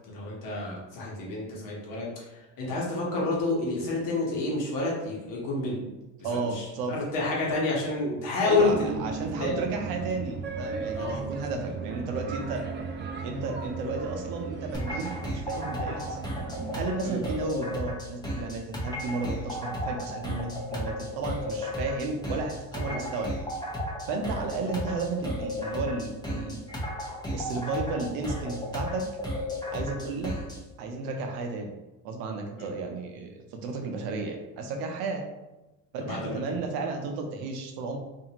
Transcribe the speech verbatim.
لو أنت في حالة إن أنت سواء اتولد أنت عايز تفكّر برضه الإنسان التاني تلاقيه مش ولد ي يكون بنت، ما آه، تفهمش، بالضبط. عارف أنت حاجة تانية عشان تحاول أيوه، تل عشان تحاول تلاقي ترجّع حياة تاني، ده يعني ده آه. هيكون هدفك، لإن أنت دلوقتي أنت أنت أنت دلوقتي أصلًا أنت مجنون مش فاهم أنت إيه أصلًا. هل الناس اللي بتيجي أول الدورة الناس دي كلها ماتت؟ هل في مرضى انتشروا؟ أنت فاهم الناس اللي كلها ماتت؟ طبعًا أنت مش فاهم ولا هتفهم ولا هتستوعب. فأنت على الأقل أنت هدفك ال اللي هو ال الsurvival instinct بتاعتك عايزة تقول لك عايزين نرجّع حياة تاني، غصب عنك أنت يعني فطرتك البشرية عايز ترجّع حياة، فأنت بعد ما هتتمنى فعلًا هتفضل تعيش طول عمرك.